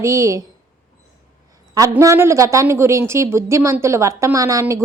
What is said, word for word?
అది అజ్ఞానులు గతాన్ని గురించి, బుద్ధిమంతులు వర్తమానాన్ని